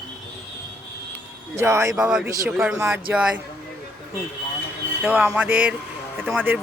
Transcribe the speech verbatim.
জয় বাবা বিশ্বকর্মার জয়। তো আমাদের তোমাদের